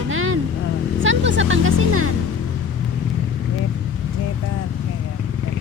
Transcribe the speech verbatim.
Nan. Oh. Saan po sa Pangasinan?